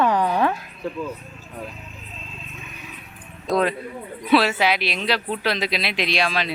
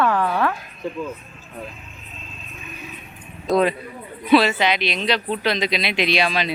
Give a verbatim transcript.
ஒரு ஒரு சாரி எங்கே கூட்டு வந்துக்குன்னே தெரியாமல்